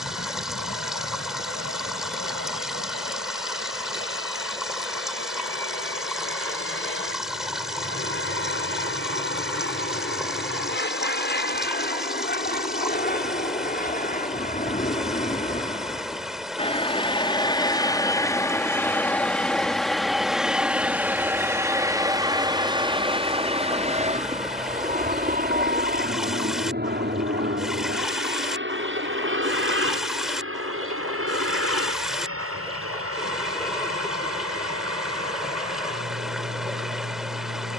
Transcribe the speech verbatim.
(no speech)